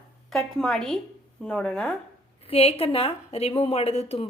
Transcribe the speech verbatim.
Cut ಮಾಡಿ ನೋಡೋಣ. ಕೇಕನ್ನು remove ಮಾಡೋದು ತುಂಬ